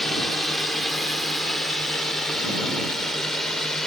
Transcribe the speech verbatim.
(no speech)